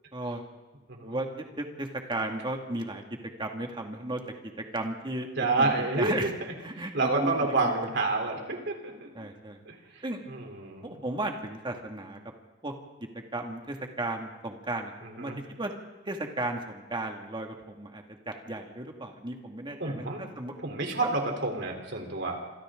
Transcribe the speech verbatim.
ก็ถือว่าเทศ เทศ เทศกาลก็มีหลายกิจกรรมให้ทำนะ นอกจากกิจกรรมที่ ใชที่่ ปีใหญ่ เรๆ าก็ต้องระวังรองเท้าก่อน ใช่ ๆ ซึ่ง อืผ ม ผมว่าถึงศาสนากับพวกกิจกรรมเทศกาลสงกรานต์เนี่ย ผอือฮมอาจจะึ คิดว่าเทศกาลสงกรานต์หรือลอยกระทงมันอาจจะจัดใหญ่ด้วยหรือเปล่า อันนี้ผมไม่แน่ใผม จนะ ถ้าสมมุติ ผมไม่ชอบลอยกระทงนะส่วนตัว